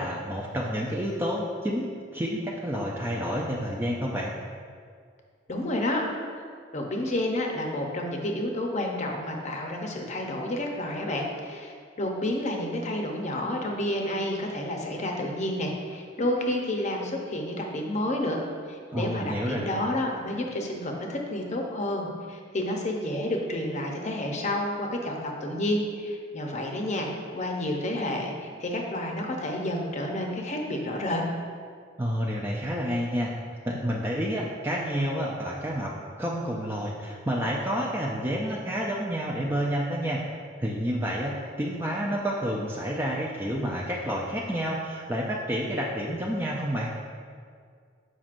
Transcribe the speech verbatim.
là một trong những cái yếu tố chính khiến các cái loài thay đổi theo thời gian không bạn? Đúng rồi đó, đột biến gen á, là một trong những cái yếu tố quan trọng mà tạo ra cái sự thay đổi với các loài á bạn. Đột biến là những cái thay đổi nhỏ trong đê en a có thể là xảy ra tự nhiên nè, đôi khi thì làm xuất hiện những đặc điểm mới nữa. Nếu Ồ, mà mình đặc hiểu điểm rồi. đó đó nó giúp cho sinh vật nó thích nghi tốt hơn thì nó sẽ dễ được truyền lại cho thế hệ sau qua cái chọn lọc tự nhiên. Nhờ vậy đó nha, qua nhiều thế hệ thì các loài nó có thể dần trở nên cái khác biệt rõ rệt. Ờ, điều này khá là hay nha. Mình mình để ý á, cá heo á, và cá mập không cùng loài mà lại có cái hình dáng nó khá giống nhau để bơi nhanh đó nha. Thì như vậy á, tiến hóa nó có thường xảy ra cái kiểu mà các loài khác nhau lại phát triển cái đặc điểm giống nhau không bạn?